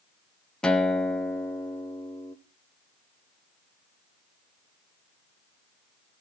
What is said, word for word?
(no speech)